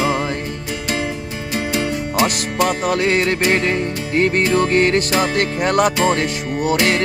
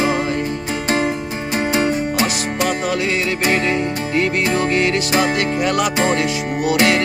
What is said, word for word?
হাসপাতালের বেডে টিবি রোগীর সাথে খেলা করে শুয়োরের